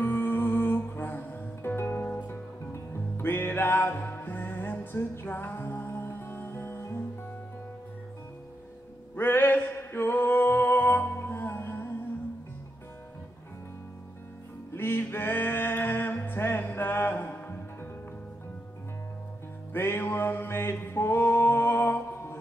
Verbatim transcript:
without a hand to dry. Rest your hands, leave them tender. They were made for